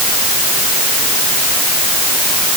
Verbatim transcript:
(no speech)